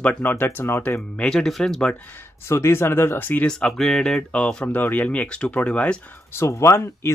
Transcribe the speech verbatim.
but not that's not a major difference. But so this is another series upgraded uh, from the Realme X two Pro device. So one is